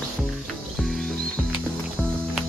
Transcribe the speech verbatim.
(no speech)